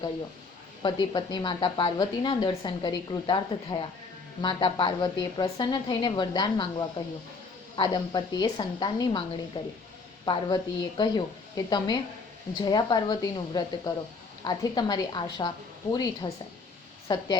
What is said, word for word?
કર્યો. પતિ પત્ની માતા પાર્વતીના દર્શન કરી કૃતાર્થ થયા. માતા પાર્વતીએ પ્રસન્ન થઈને વરદાન માંગવા કહ્યું. આ દંપતીએ સંતાનની માંગણી કરી. પાર્વતીએ કહ્યું કે તમે જયા પાર્વતીનું વ્રત કરો, આથી તમારી આશા પૂરી થશે. સત્ય